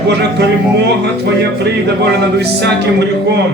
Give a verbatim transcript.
Боже, перемога Твоя прийде, Боже, над усяким гріхом.